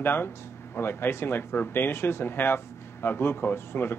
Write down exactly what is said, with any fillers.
down or like icing like for danishes, and half uh, glucose, similar to